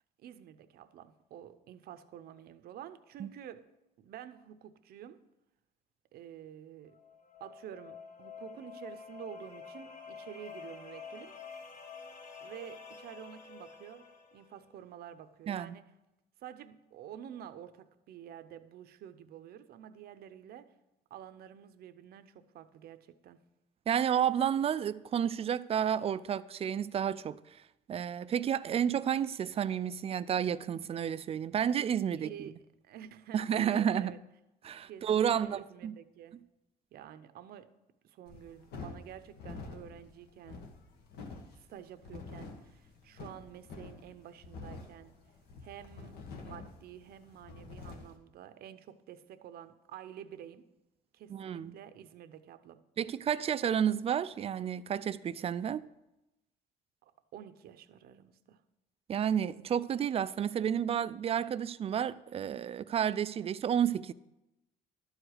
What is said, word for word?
İzmir'deki ablam o infaz koruma memuru olan. Çünkü ben hukukçuyum. Ee, atıyorum hukukun içerisinde olduğum için içeriye giriyor müvekkilim. Ve içeride ona kim bakıyor? İnfaz korumalar bakıyor. Yani, yani sadece onunla ortak bir yerde buluşuyor gibi oluyoruz ama diğerleriyle alanlarımız birbirinden çok farklı gerçekten. Yani o ablanla konuşacak daha ortak şeyiniz daha çok. Ee, peki en çok hangisi samimisin yani daha yakınsın öyle söyleyeyim. Bence İzmir'deki. Evet, Doğru kesinlikle anladım. İzmir'deki. Yani ama Songül bana gerçekten öğrenciyken, staj yapıyorken, şu an mesleğin en başındayken hem maddi hem manevi anlamda en çok destek olan aile bireyim. Hmm. Kesinlikle İzmir'deki ablam. Peki kaç yaş aranız var? Yani kaç yaş büyük senden? on iki yaş var aramızda. Yani çok da değil aslında. Mesela benim ba- bir arkadaşım var, e, kardeşiyle işte on sekiz